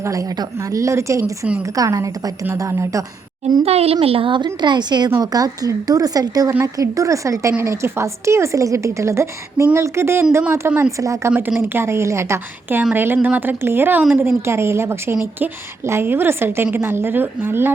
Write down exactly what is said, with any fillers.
കളയാം കേട്ടോ. നല്ലൊരു ചേഞ്ചസ് നിങ്ങൾക്ക് കാണാനായിട്ട് പറ്റുന്നതാണ് കേട്ടോ. എന്തായാലും എല്ലാവരും ട്രൈ ചെയ്ത് നോക്കുക. കിഡു റിസൾട്ട് പറഞ്ഞാൽ കിഡു റിസൾട്ട് തന്നെയാണ് എനിക്ക് ഫസ്റ്റ് യൂസിൽ കിട്ടിയിട്ടുള്ളത്. നിങ്ങൾക്കിത് എന്തുമാത്രം മനസ്സിലാക്കാൻ പറ്റുമെന്ന് എനിക്കറിയില്ല കേട്ടോ. ക്യാമറയിൽ എന്തുമാത്രം ക്ലിയർ ആവുന്നുണ്ടെന്ന് എനിക്കറിയില്ല. പക്ഷേ എനിക്ക് ലൈവ് റിസൾട്ട് എനിക്ക് നല്ലൊരു നല്ല